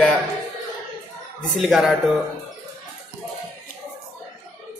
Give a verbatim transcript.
This is Garato.